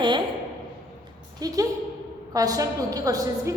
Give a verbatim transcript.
ठीक है, question to के क्वेश्चंस भी